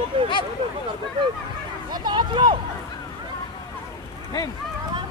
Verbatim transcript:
Hey!